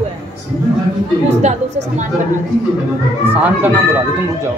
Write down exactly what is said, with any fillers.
किस दादू से सामान बनाना है? सामान का नाम बुला दो, तुम रुक जाओ।